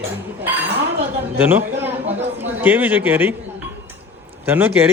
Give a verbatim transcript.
ધનુ કેવી છે કેરી? ધનુ કેરી